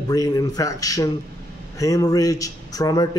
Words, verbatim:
brain infection, hemorrhage, traumatic